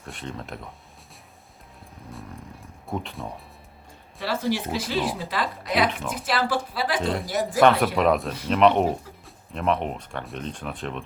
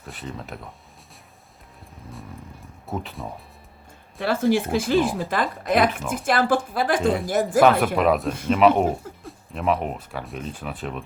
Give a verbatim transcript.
skreślimy tego. Kutno. Teraz tu nie skreśliliśmy, tak? A jak Ci chciałam podpowiadać, to nie, sam sobie poradzę. Nie ma U. Nie ma U, skarbie. Liczę na Ciebie, bo